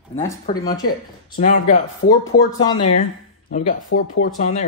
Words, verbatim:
And that's pretty much it. So now I've got four ports on there. I've got four ports on there.